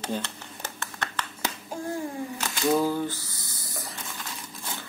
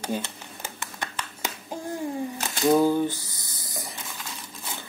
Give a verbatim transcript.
Ya. Terus